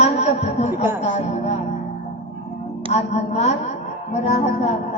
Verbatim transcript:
Ang kapatid at hanggang marahat